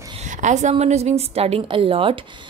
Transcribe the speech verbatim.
As someone who's been studying a lot,